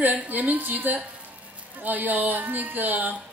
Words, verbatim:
人人民局的，呃，有那个